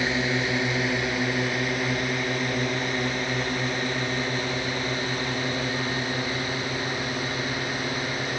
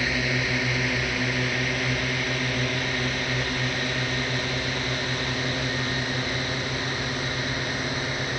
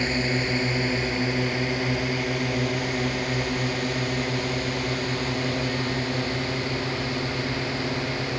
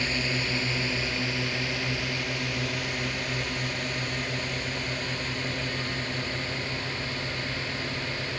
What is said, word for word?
(no speech)